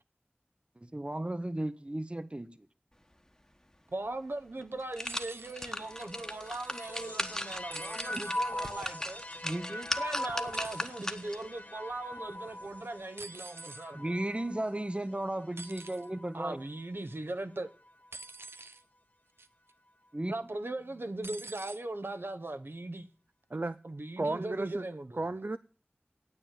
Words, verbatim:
കോൺഗ്രസ് ജയിക്കും, ഈസി ആയിട്ട് ജയിച്ചു വരും. കോൺഗ്രസ് ഇപ്രാവശ്യം ജയിക്കണമെങ്കിൽ കോൺഗ്രസ് കൊള്ളാവുന്ന കോൺഗ്രസ് ഇത്രയും നാളായിട്ട് ഇത്രയും നാളെ മാസം പിടിച്ചിട്ട് ഇവർക്ക് കൊള്ളാവുന്ന ഒരുത്തനെ കൊണ്ടുവരാൻ കഴിഞ്ഞിട്ടില്ല Congress. V D സതീശനോടോ പിടിച്ചിരിക്കാൻ V D cigarette പ്രതിപക്ഷത്തിൽ എടുത്തിട്ട് ഒരു കാര്യം ഉണ്ടാക്കാത്ത ബി ഡി അല്ല കോൺഗ്രസ് കോൺഗ്രസ്